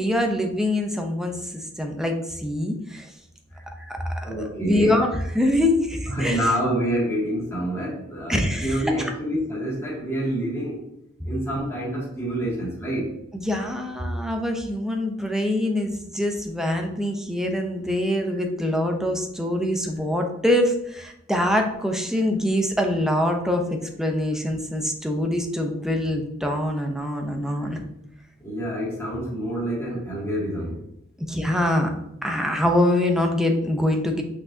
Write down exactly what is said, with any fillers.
We are living in someone's system. Like, see, uh, we Okay. are living. Now we are getting somewhere. Uh, theory actually suggests that we are living in some kind of stimulations, right? Yeah, our human brain is just wandering here and there with lot of stories. What if that question gives a lot of explanations and stories to build on and on and on? Yeah, it sounds more like an algorithm. Yeah, uh, how are we not get going to get